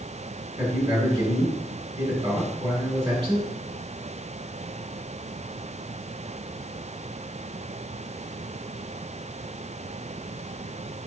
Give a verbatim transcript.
Have you ever given it a thought while I was absent?